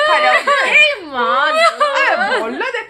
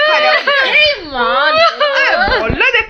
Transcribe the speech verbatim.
ଭଲ ଦେଖ